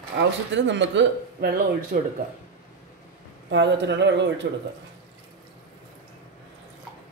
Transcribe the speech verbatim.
ആവശ്യത്തിന് നമുക്ക് വെള്ളം ഒഴിച്ചു കൊടുക്കാം. പാകത്തിനുള്ള വെള്ളം ഒഴിച്ചു കൊടുക്കാം.